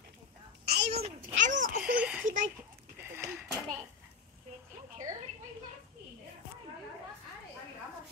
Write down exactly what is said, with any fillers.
I will, I will always keep like the bed.